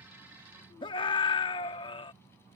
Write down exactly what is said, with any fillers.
(no speech)